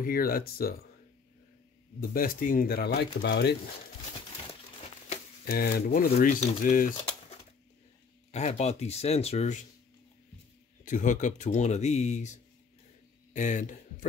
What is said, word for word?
here. That's uh, the best thing that I liked about it. And one of the reasons is I had bought these sensors to hook up to one of these, and